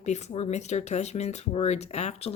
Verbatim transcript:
before Mister Tushman's words actually